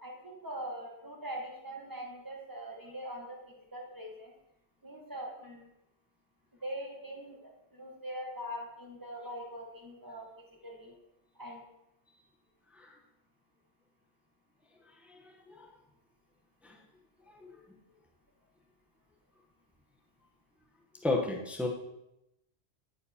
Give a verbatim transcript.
I think uh, true traditional managers uh, rely on the physical presence. Means uh, mm, they didn't lose their calm in the by working uh, physically, and Okay, so